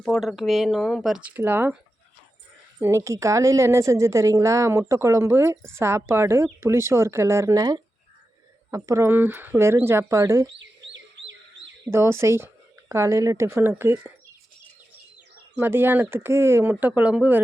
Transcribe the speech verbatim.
போடுறதுக்கு வேணும், பறிச்சிக்கலாம். இன்றைக்கி காலையில் என்ன செஞ்சு தரீங்களா? முட்டை குழம்பு, சாப்பாடு, புளிசோறு கிளறினேன், அப்புறம் வெறும் சாப்பாடு, தோசை காலையில் டிஃபனுக்கு. மதியானத்துக்கு முட்டை குழம்பு, வெறும்